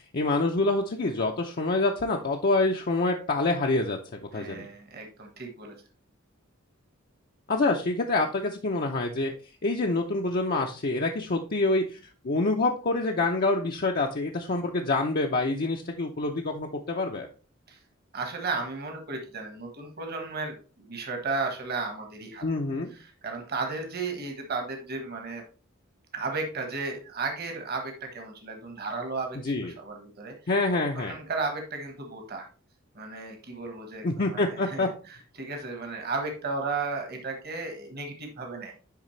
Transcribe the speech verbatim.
এই মানুষগুলা হচ্ছে কি যত সময় যাচ্ছে না তত এই সময়ের তালে হারিয়ে যাচ্ছে কোথায় জানি। হ্যাঁ, একদম ঠিক বলেছেন। আচ্ছা সেক্ষেত্রে আপনার কাছে কি মনে হয় যে এই যে নতুন প্রজন্ম আসছে এরা কি সত্যিই ওই অনুভব করে যে গান গাওয়ার বিষয়টা আছে এটা সম্পর্কে জানবে বা এই জিনিসটা কি উপলব্ধি কখনো করতে পারবে? আসলে আমি মনে করি কি জানেন? নতুন প্রজন্মের বিষয়টা আসলে আমাদেরই হাতে। হুম, হুম। কারণ তাদের যে এই যে তাদের যে মানে আবেগটা যে আগের আবেগটা কেমন ছিল? একদম ধারালো আবেগ জি। ছিল সবার ভিতরে। হ্যাঁ, হ্যাঁ, হ্যাঁ। এখনকার আবেগটা কিন্তু ভোঁতা। মানে কি বলবো যে একদম মানে ঠিক আছে? মানে আবেগটা ওরা এটাকে নেগেটিভ ভাবে নেয়।